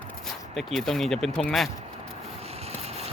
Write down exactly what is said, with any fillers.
ตะกี้ตรงนี้จะเป็นทงนา